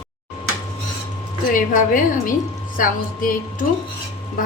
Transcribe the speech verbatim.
তো এইভাবে আমি চামচ দিয়ে একটু